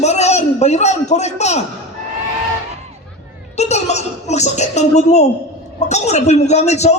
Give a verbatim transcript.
Marayan, Bayran, correct ba? Total, mag magsakit ang blood mo. Magkamu na po yung gamit sa